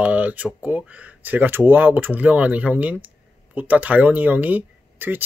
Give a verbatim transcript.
줬고, 제가 좋아하고 존경하는 형인 보따 다현이 형이 트위치